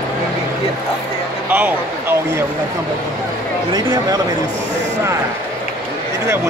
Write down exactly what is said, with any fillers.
Oh, oh yeah, we gotta come back in. They do have an elevator inside. They do have one.